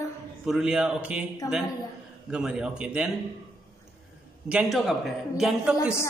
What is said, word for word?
Purulia, okay, then Gamharia, okay, then Gangtok आपका है। गैंगटॉक किस